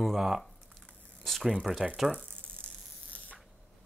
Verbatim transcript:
remove a screen protector.